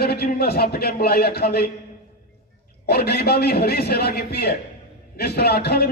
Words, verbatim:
ਵਿੱਚ ਵੀ ਮੈਂ ਸੱਤ ਕੇ ਮਲਾਈ ਅੱਖਾਂ ਦੇ ਔਰ ਗਰੀਬਾਂ ਦੀ ਫਰੀ ਸੇਵਾ ਕੀਤੀ ਹੈ। ਜਿਸ ਤਰ੍ਹਾਂ ਅੱਖਾਂ ਦੇ